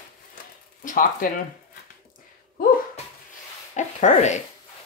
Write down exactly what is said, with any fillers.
chalked in. Whew, that's pretty.